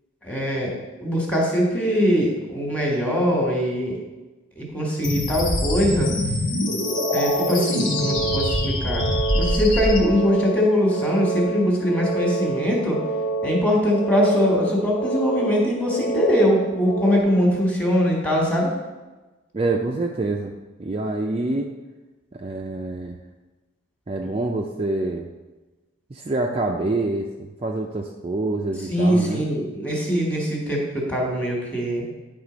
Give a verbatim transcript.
É, buscar sempre o melhor e, e conseguir tal coisa, é tipo assim, como é que eu posso explicar? Você sempre está em, em constante evolução, sempre em busca de mais conhecimento, é importante para o seu, seu próprio desenvolvimento e você entender o, o- como é que o mundo funciona e tal, sabe? É, com certeza. E aí é, é bom você esfriar a cabeça, fazer outras coisas e Sim, tal, né? sim, nesse, nesse tempo que eu tava meio que